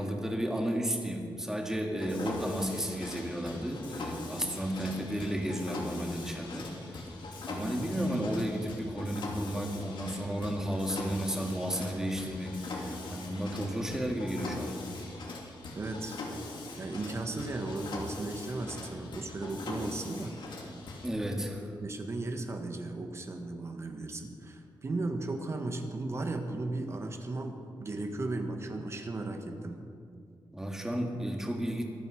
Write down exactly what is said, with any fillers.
Aldıkları bir ana üs diyeyim. Sadece e, orada maskesiz gezebiliyorlardı. E, astronot kıyafetleriyle geziyorlar normalde dışarıda. Ama hani bilmiyorum hani oraya gidip bir koloni kurmak, ondan sonra oranın havasını mesela doğasını değiştirmek. Bunlar çok zor şeyler gibi geliyor şu an. Evet. Yani imkansız yani oranın havasını değiştiremezsin sana. Atmosfere dokunamazsın da. Evet. Yaşadığın yeri sadece oksijenle bağlayabilirsin. Bilmiyorum çok karmaşık. Bunu var ya bunu bir araştırmam gerekiyor benim. Bak şu an aşırı merak ettim. Aa, şu an çok ilgi